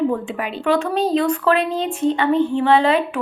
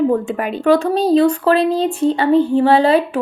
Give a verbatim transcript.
বলতে পারি। প্রথমে ইউজ করে নিয়েছি আমি হিমালয়ের